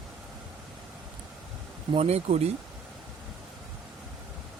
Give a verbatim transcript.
মনে করি